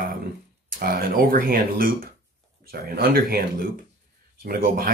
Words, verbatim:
um, uh, an overhand loop, sorry, an underhand loop. So I'm going to go behind